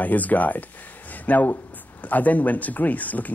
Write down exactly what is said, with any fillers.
his guide. Now, I then went to Greece looking